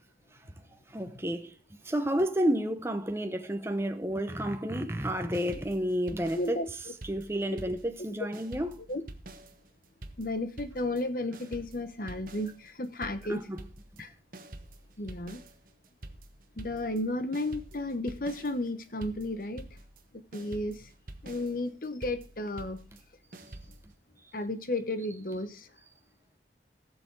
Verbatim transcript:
Okay. So, how is the new company different from your old company? Are there any benefits? Do you feel any benefits in joining here? Benefit, the only benefit is my salary package. Yeah. The environment uh, differs from each company, right? The pace. I need to get uh, habituated with those.